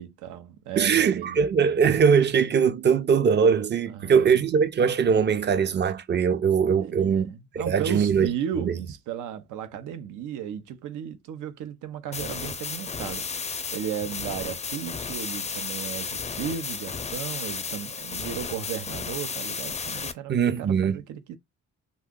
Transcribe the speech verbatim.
e tal. É, realmente. Eu achei aquilo tão, tão da hora, assim, porque eu, eu Aham. justamente eu acho ele um homem carismático e eu, eu, eu, Ele é. eu Não, pelos admiro isso nele. filmes, pela, pela academia, e tipo, ele, tu viu que ele tem uma carreira bem segmentada. Ele é da área civil, ele também é de filme, de ação, ele também virou governador, tá ligado? Então, basicamente, o cara faz Uhum. aquele que.